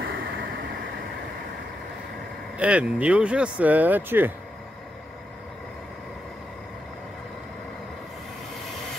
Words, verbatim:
N U dezessete.